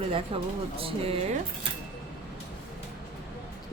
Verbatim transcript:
দেখাবো হচ্ছে